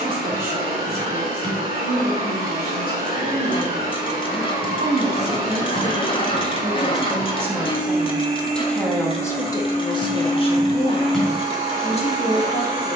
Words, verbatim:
Questo lascia sicurezza, piccole recommendations e un modo di dire comunque inizia a dare più condizioni to carry on this particular selection. One, if you feel comfortable